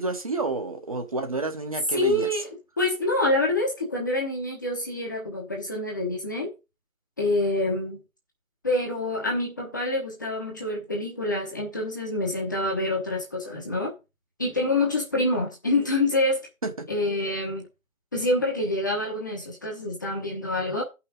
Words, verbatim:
así o o cuando eras niña, qué Sí, veías? pues no, la verdad es que cuando era niña yo sí era como persona de Disney, em, pero a mi papá le gustaba mucho ver películas, entonces me sentaba a ver otras cosas, ¿no? Y tengo muchos primos, entonces, em, pues siempre que llegaba a alguna de sus casas estaban viendo algo.